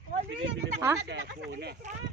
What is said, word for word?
Ha?